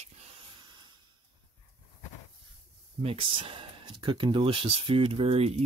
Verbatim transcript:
Makes cooking delicious food very easy.